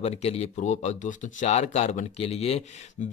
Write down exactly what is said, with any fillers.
carbon के लिए prop और दोस्तों चार कार्बन के लिए